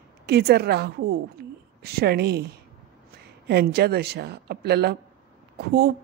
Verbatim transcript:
की जर राहू शनी यांच्या दशा आपल्याला खूप